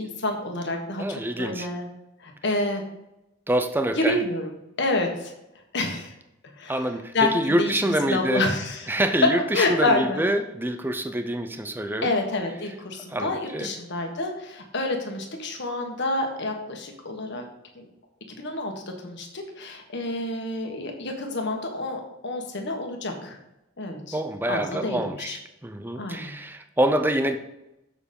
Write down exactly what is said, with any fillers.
İnsan olarak daha Ha, çok ilginç. böyle, eee, Dosttan öte. giremiyorum. Evet. Anladım. Peki Belki yurt değişim dışında sınavları. mıydı? Yurt dışında Aynen. mıydı? Dil kursu dediğin için soruyorum. Evet, evet, dil kursunda, Anladım. yurt Eee dışındaydı. Öyle tanıştık. Şu anda yaklaşık olarak iki bin on altıda tanıştık. Eee, ya yakın zamanda o on sene olacak. Evet, O! Bayağı fazla da olmuş. değilmiş. Hı hı. Aynen. Onunla da yine